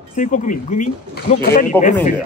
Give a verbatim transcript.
清国民、愚民の方にメッセージ。